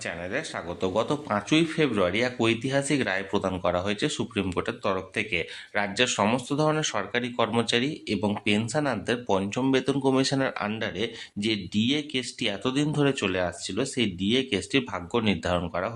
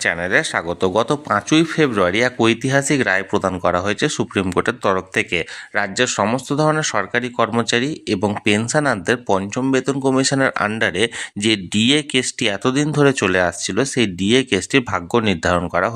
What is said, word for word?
চ্যানেলে স্বাগত। গত পাঁচই ফেব্রুয়ারি এক ঐতিহাসিক রায় প্রদান করা হয়েছে সুপ্রিম কোর্টের তরফ থেকে। রাজ্যের সমস্ত ধরনের সরকারি কর্মচারী এবং পেনশনারদের পঞ্চম বেতন কমিশনের আন্ডারে যে ডিএ কেসটি এতদিন ধরে চলে আসছিল, সেই ডিএ কেসটির ভাগ্য নির্ধারণ করা